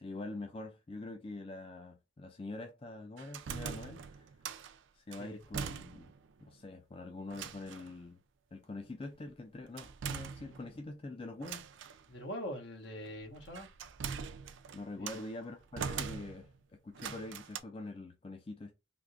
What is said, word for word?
Sí, igual mejor. Yo creo que la, la señora esta, ¿cómo era? Señora Noel, se va a ir con, no sé, con alguno, con el, el conejito este, el que entrega, no, sí, el conejito este, el de los huevos. ¿Del huevo? ¿El de, cómo se llama? No recuerdo ya, pero parece que escuché por ahí que se fue con el conejito este.